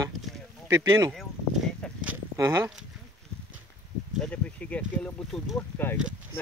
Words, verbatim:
Pepino? Esse aqui. Aham. Uhum. Aí depois cheguei aqui, ela botou duas cargas.